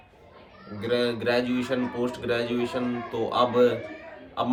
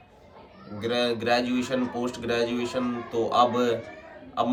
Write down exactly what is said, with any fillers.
graduation, post graduation, तो अब अब